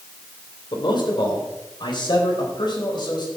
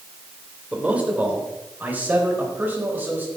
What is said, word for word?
But most of all, I sever a personal association